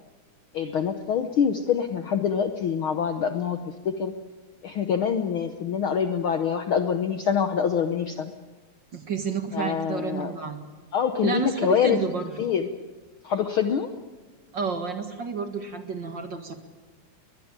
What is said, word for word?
إيه، بنات خالتي وستيل احنا لحد دلوقتي مع بعض بقى بنقعد نفتكر. احنا كمان سننا قريب من بعض، يعني واحده اكبر مني بسنه وواحده اصغر مني بسنه. اوكي، سنكم فعلا كده قريب من ف بعض. اه وكان لا، انا لينا صحابي كوارث فضلوا برضو. كتير. صحابك فضلوا؟ اه، انا صحابي برضو لحد النهارده بصراحه.